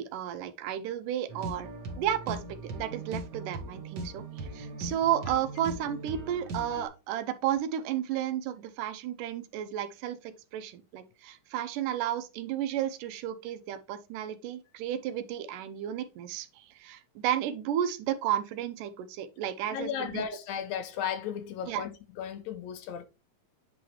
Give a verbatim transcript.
uh, like idle way or their perspective that is left to them, I think so. So uh, for some people uh, uh, the positive influence of the fashion trends is like self expression. Like fashion allows individuals to showcase their personality, creativity and uniqueness. Then it boosts the confidence, I could say, like as Yeah, I yeah, said before. that's right. That's true. I agree with your Yeah. points. It's going to boost our